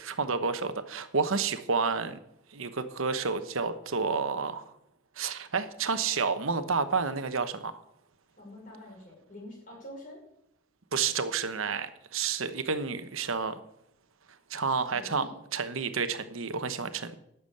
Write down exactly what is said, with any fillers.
创作歌手的，我很喜欢有个歌手叫做，哎，唱小梦大半的那个叫什么？小梦大半是谁？林啊，周深？不是周深哎，是一个女生，唱还唱陈粒，对陈粒，我很喜欢陈